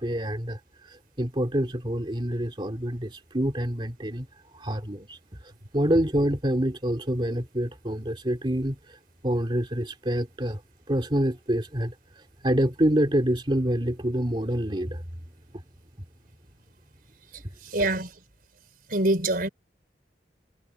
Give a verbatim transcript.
play an important role in resolving disputes and maintaining harmony. Model joint families also benefit from the setting boundaries, respect uh, personal space, and adapting the traditional value to the modern need. Yeah, in the joint